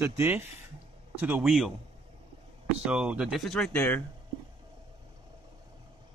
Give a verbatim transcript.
the diff to the wheel. So the diff is right there.